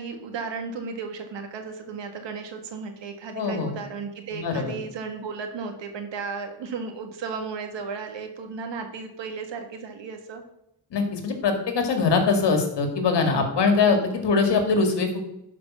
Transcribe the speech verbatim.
काही उदाहरण तुम्ही देऊ शकणार का? जसं तुम्ही आता गणेशोत्सव म्हटले, एखादी हो, काही हो. उदाहरण, की ते बरोबर. एखादे जण बोलत नव्हते, पण त्या उत्सवामुळे जवळ आले, पुन्हा नाती पहिलेसारखी झाली असं? नक्कीच. म्हणजे प्रत्येकाच्या घरात असं असतं, की बघा ना, आपण काय होतं, की थोडेसे आपले रुसवे-फुगवे